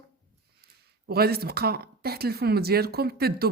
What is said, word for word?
وغادي تبقى تحت الفم ديالكم تذوب